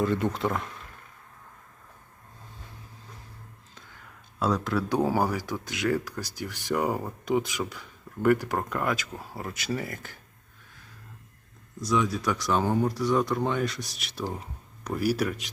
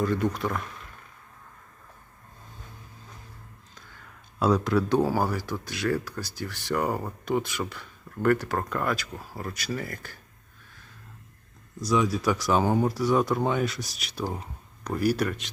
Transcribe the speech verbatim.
редуктора. Але придумали тут жидкості, все, от тут, щоб робити прокачку, ручник. Ззаді так само амортизатор має щось, чи то повітря, чи